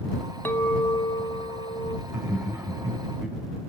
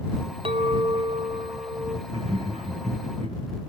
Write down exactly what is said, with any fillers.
(no speech)